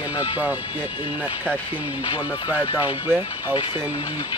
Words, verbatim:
About getting that cash in, you wanna find down where? I'll send you